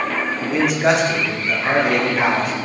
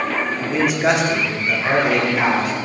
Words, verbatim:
The wind's gusty, the heart ache passed,